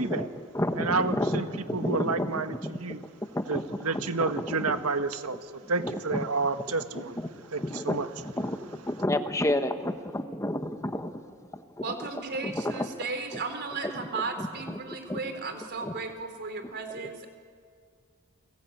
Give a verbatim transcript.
And I will send people who are like-minded to you to let you know that you're not by yourself. So thank you for that uh, testimony. Thank you so much. I appreciate it. Welcome, Paige, to the stage. I'm going to let Hamad speak really quick. I'm so grateful for your presence.